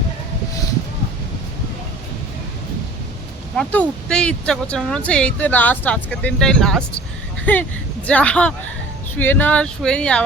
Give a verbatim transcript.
আমার তো উঠতেই ইচ্ছা করছে, মনে হচ্ছে এই তো লাস্ট, আজকের দিনটাই লাস্ট, যা শুয়ে না শুয়ে নি।